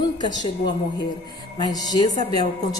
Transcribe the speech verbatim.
nunca chegou a morrer, mas Jezabel continuou